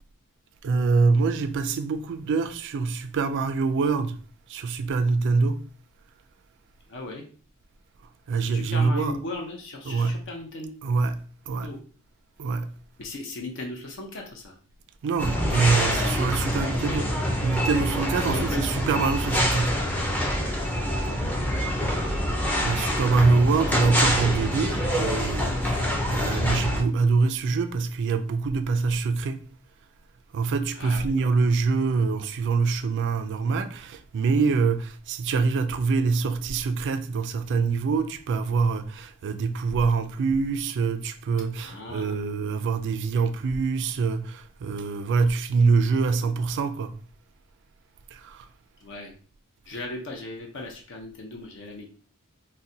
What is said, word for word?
Euh, moi, j'ai passé beaucoup d'heures sur Super Mario World, sur Super Nintendo. Ah ouais. Euh, j'ai j'ai Super Mario vraiment. World sur, sur Ouais, Super Nintendo. ouais, ouais, ouais. Mais c'est c'est Nintendo soixante-quatre ça. Non, euh, c'est sur la Super Nintendo. Nintendo soixante-quatre, ensuite c'est Super Mario soixante-quatre. Euh, Super Mario World, on l'a encore en deux D. Euh, j'ai beau- adoré ce jeu parce qu'il y a beaucoup de passages secrets. En fait, tu peux Ah ouais. finir le jeu euh, en suivant le chemin normal, mais euh, si tu arrives à trouver les sorties secrètes dans certains niveaux, tu peux avoir euh, euh, des pouvoirs en plus, euh, tu peux Ah, euh, avoir des vies en plus. Euh, euh, voilà, tu finis le jeu à cent pour cent, quoi. ouais. Je l'avais pas, j'avais pas la Super Nintendo, moi j'avais la Mega